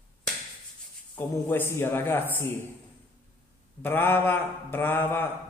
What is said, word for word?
Comunque sia, ragazzi, brava, brava,